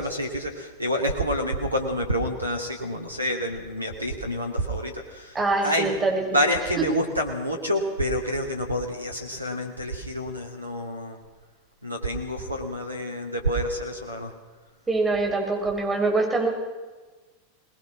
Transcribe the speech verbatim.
así difícil. Igual es como lo mismo cuando me preguntan así como, no sé, de mi artista, mi banda favorita. Ah, sí, está difícil. Hay varias que me gustan mucho, pero creo que no podría sinceramente elegir una. No, no tengo forma de, de poder hacer eso, la verdad. Sí, no, yo tampoco. A mí igual me cuesta mucho